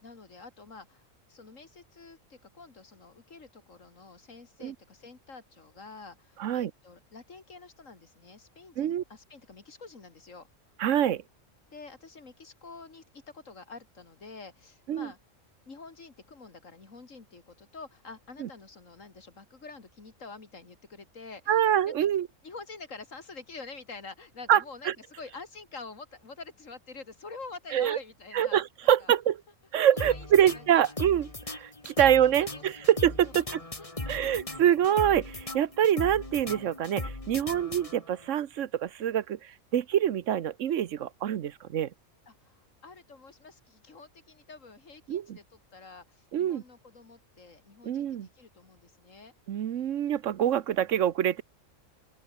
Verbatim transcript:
なので、あと、まあ、その面接っていうか、今度その受けるところの先うん。生っていうか、センター長が、えはい。っと、ラテン系の人なんですね。スペイン人うん。あ、スペインっていうかメキシコ人なんですよ。はい。で、私メキシコに行ったことがあったので、うん。まあ、日本人ってクモンだから日本人っていうことと、あ、あうん。なたのその、なんでしょう、バックグラウンド気に入ったわみたいに言ってくれて、ああ、なんか、うん。日本人だから算数できるよねみたいな、なんかあ、もうなんかすごい安心感を持た持たれてしまっているようで、それもまたやばいみたいな、なんか、そんないいプレッシ人いないのに。ャー、うん。期待をね。そうそうそうそう。すごい。やっぱり何て言うんでしょうかね、日本人ってやっぱ算数とか数学できるみたいなイメージがあるんですかね？あ、あると申しますき基本的に多分平均値で取ったら、うん。うん。日本の子供って日本人ってでうん。きると思うんですね。うーん、やっぱ語学だけが遅れて